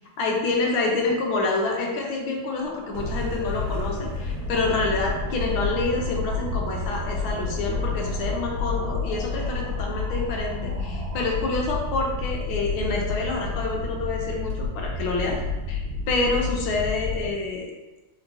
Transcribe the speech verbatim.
Ahí tienes ahí tienes como la duda. Es que sí es bien curioso porque mucha gente no lo conoce, pero en realidad quienes lo han leído siempre hacen como esa, esa alusión porque sucede en Macondo y es otra historia totalmente diferente. Pero es curioso porque eh, en la historia de los Orozco obviamente no te voy a decir mucho para que lo leas, pero sucede, eh,